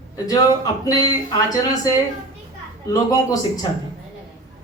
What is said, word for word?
जो अपने आचरण से लोगों को शिक्षा दी।